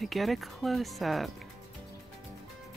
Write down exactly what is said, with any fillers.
to get a close-up